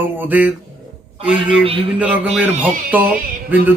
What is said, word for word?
ওদের এই যে বিভিন্ন রকমের ভক্ত বিন্দু